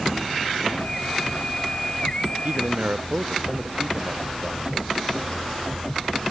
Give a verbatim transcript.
Even in her approach, some of the people have been trying to